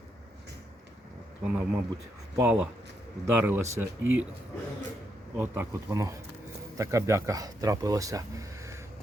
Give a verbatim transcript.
Вона, мабуть, впала, вдарилася і отак от воно, така бяка трапилася.